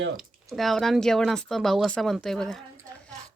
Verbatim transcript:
गावरान जेवण असतं भाऊ असा म्हणतोय बघा.